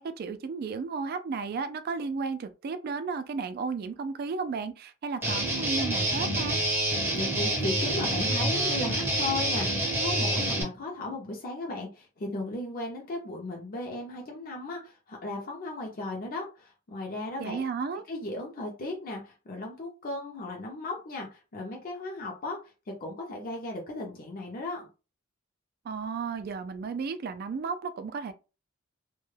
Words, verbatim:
Cái triệu chứng dị ứng hô hấp này á, nó có liên quan trực tiếp đến ờ, cái nạn ô nhiễm không khí không bạn? Hay là còn cái nguyên nhân nào khác ta? Những cái triệu chứng mà bạn thấy như là hắt hơi nè, khó mũi hoặc là khó thở vào buổi sáng các bạn thì thường liên quan đến cái bụi mịn pê em hai chấm năm á, hoặc là phóng hoa ngoài trời nữa đó. Ngoài ra đó Vậy bạn, hả? thì cái dị ứng thời tiết nè, rồi lông thú cưng hoặc là nấm mốc nha, rồi mấy cái hóa học á thì cũng có thể gây ra được cái tình trạng này nữa đó. Ờ, giờ mình mới biết là nấm mốc nó cũng có thể